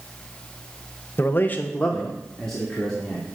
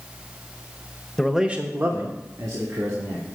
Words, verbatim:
The relation loving as it occurs in the act.